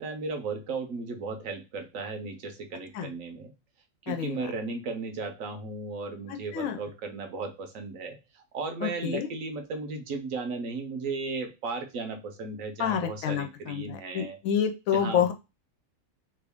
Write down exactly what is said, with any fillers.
है मेरा वर्कआउट मुझे बहुत हेल्प करता है नेचर से कनेक्ट अच्छा, करने में, क्योंकि अरे मैं वाह! रनिंग करने जाता हूँ और मुझे अच्छा, वर्कआउट करना बहुत पसंद है। और मैं ओके, लकीली मतलब मुझे जिम जाना नहीं, मुझे पार्क जाना पसंद है, जहाँ पार्क बहुत जाना सारे पसंद ग्रीन है। इ हैं, ये तो जहाँ बहु